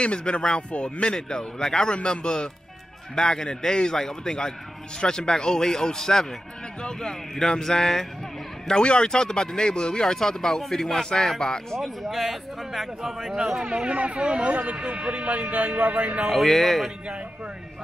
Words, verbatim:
game has been around for a minute though. Like I remember back in the days, like I would think like stretching back oh eight, oh seven. Go, go. You know what I'm saying? Now we already talked about the neighborhood. We already talked about fifty-one Sandbox. Come back, you already know. Coming through, putting money down, you already know. Oh yeah.